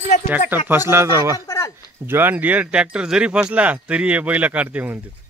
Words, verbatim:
Tractor फसला जावा John Deere tractor जरी फसला तरी हे बैल काढते म्हणते.